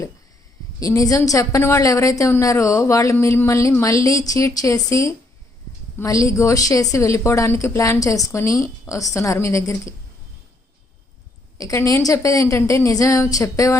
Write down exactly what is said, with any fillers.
ఈ నిజం చెప్పని వాళ్ళు ఎవరైతే ఉన్నారో వాళ్ళు మిమ్మల్ని మళ్ళీ చీట్ చేసి మళ్ళీ గోష్ చేసి వెళ్ళిపోవడానికి ప్లాన్ చేసుకొని వస్తున్నారు మీ దగ్గరికి. ఇక్కడ నేను చెప్పేది ఏంటంటే నిజం చెప్పేవాళ్ళు